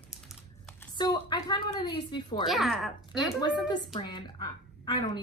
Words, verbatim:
So I've had one of these before. Yeah. It wasn't this brand. I, I don't even